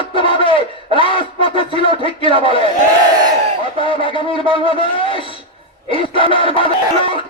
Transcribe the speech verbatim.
ভাবে রাজপথে ছিল, ঠিক কিনা বলে? অতএব আগামীর বাংলাদেশ ইসলামের বাংলাদেশ